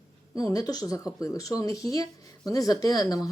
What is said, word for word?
Ну, не то, що захопили, що у них є, вони за те намагаються.